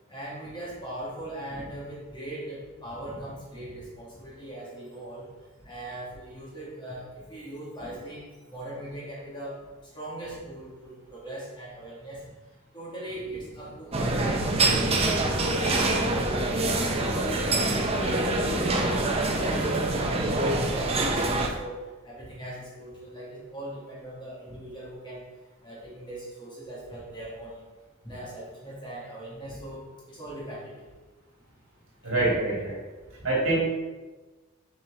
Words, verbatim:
And media is powerful, and uh, with great power comes great responsibility, as we all. Uh, if we use it, uh, if we use wisely, modern media can be the strongest tool to progress and awareness. Totally, it's up to us to use it wisely. And uh, so so everything has its rules. So like it all depend on the individual who can uh, taking their resources as per their own their selfishness and awareness. So it's all dependent. Right, right, right. I think